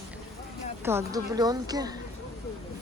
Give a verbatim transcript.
Так, дубленки.